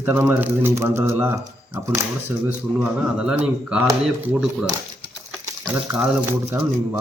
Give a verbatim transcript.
தனமாக இருக்குது நீ பண்ணுறதெல்லாம் அப்படின்னு கூட சில பேர் சொல்லுவாங்க. அதெல்லாம் நீங்கள் காதிலே போட்டுக்கூடாது. அதெல்லாம் காதில் போட்டுக்காமல் நீங்கள்